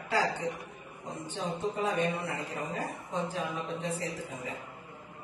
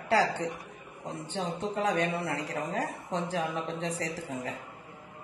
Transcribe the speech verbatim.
கரெக்டாக இருக்குது. கொஞ்சம் தூக்கலாக வேணும்னு நினைக்கிறவங்க கொஞ்சம் இன்னும் கொஞ்சம் சேர்த்துக்கோங்க.